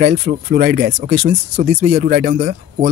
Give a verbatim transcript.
nitrile fluoride gas. Okay students, so this way you have to write down the whole